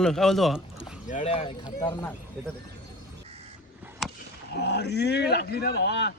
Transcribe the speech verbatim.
काय बोलतो खतरनाक अरे लागली ना भावा